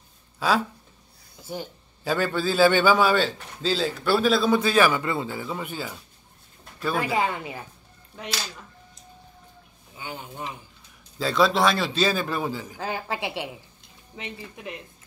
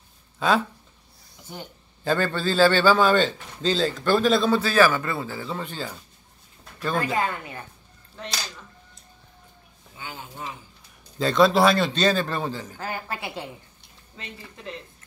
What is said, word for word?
¿Ah? Sí. A ver, pues dile, a ver, vamos a ver. Dile, pregúntale cómo te llama, pregúntale, ¿cómo se llama? Pregúntale. ¿Cómo se llama, mira? Dayana. ¿De cuántos años tiene? Pregúntale. ¿Cuántos tienes? veintitrés.